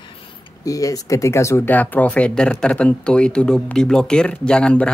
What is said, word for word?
Ketika sudah provider tertentu itu diblokir, jangan berharap